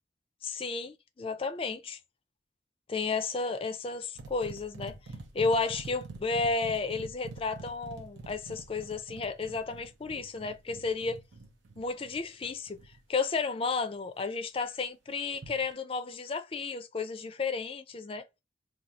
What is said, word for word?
Sim, exatamente. Tem essa, essas coisas, né? Eu acho que o- é, eles retratam essas coisas assim é, exatamente por isso, né? Porque seria muito difícil. Porque o ser humano, a gente tá sempre querendo novos desafios, coisas diferentes, né?